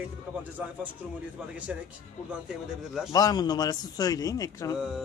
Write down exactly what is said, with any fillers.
Kapalı ceza infaz kurumu hürriyeti vazgeçerek buradan temin edebilirler. Var mı numarası söyleyin ekran. Ee,